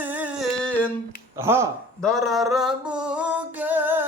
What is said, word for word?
ধরার বুকে